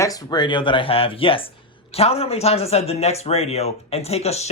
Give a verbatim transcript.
Next radio that I have, yes, count how many times I said the next radio and take a shot.